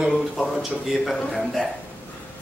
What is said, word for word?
Bonyolult parancsot gépen után, de